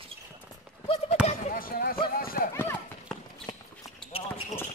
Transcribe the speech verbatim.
Lascia, lascia, lascia!